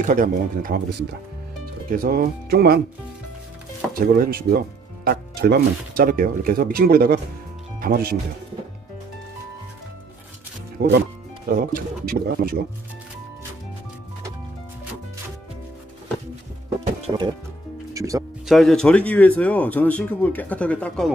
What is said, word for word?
하게 한번 그냥 담아 보겠습니다. 이렇게 해서 쪽만 제거를 해주시고요. 딱 절반만 자를게요. 이렇게 해서 믹싱볼에다가 담아주시면 돼요. 그리고 따라서 믹싱볼에다가 담아주시고요. 자, 이렇게 준비해서 자, 이제 절이기 위해서요, 저는 싱크볼 깨끗하게 닦아